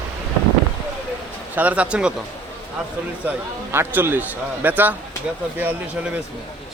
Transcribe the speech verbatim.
সাদাটা চাচ্ছেন কত? আটচল্লিশ চাই। আটচল্লিশ বেচা? বেচা বিয়াল্লিশ হলে বেচবো।